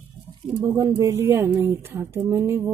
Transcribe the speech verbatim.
bougainvillea नहीं था तो मैंने वो